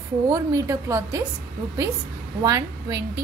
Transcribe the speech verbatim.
four meter cloth is rupees one twenty.